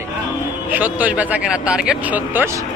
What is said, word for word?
সন্তোষ বেচা কেনার টার্গেট সন্তোষ।